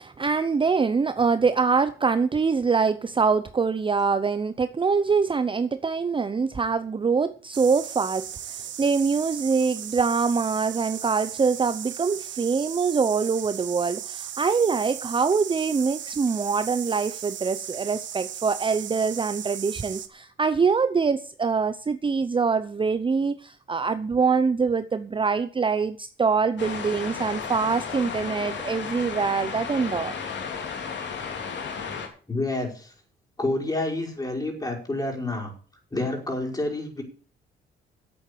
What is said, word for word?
And then uh, there are countries like South Korea when technologies and entertainments have grown so fast. Their music, dramas, and cultures have become famous all over the world. I like how they mix modern life with res- respect for elders and traditions. I hear their uh, cities are very uh, advanced with the bright lights, tall buildings, and fast internet everywhere. That and all. Yes, Korea is very popular now. Their culture is